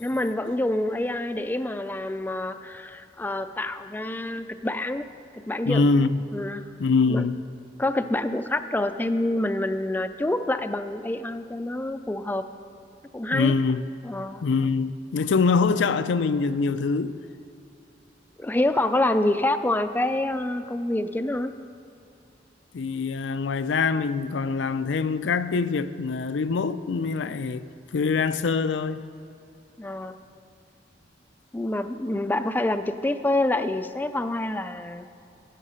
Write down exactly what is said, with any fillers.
Nhưng mình vẫn dùng a i để mà làm uh, uh, tạo ra kịch bản kịch bản dựng. ừ. Ừ. Ừ. Có kịch bản của khách rồi xem mình mình chuốt lại bằng a i cho nó phù hợp, nó cũng hay. ừ. Ờ. Ừ. Nói chung nó hỗ trợ cho mình được nhiều thứ. Hiếu còn có làm gì khác ngoài cái công việc chính không? Thì uh, ngoài ra mình còn làm thêm các cái việc uh, remote với lại freelancer thôi. À. Mà bạn có phải làm trực tiếp với lại sếp không hay là